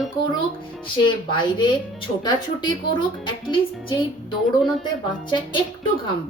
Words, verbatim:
করুক, সে বাইরে ছোটাছুটি করুক, অ্যাটলিস্ট যেই দৌড়নোতে বাচ্চা একটু ঘামবে,